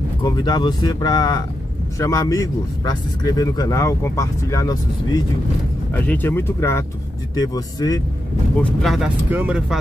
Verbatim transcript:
Convidar você para chamar amigos, para se inscrever no canal, compartilhar nossos vídeos. A gente é muito grato de ter você por trás das câmeras